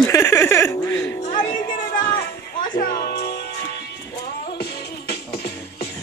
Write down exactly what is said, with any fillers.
How do you get it out? Watch out.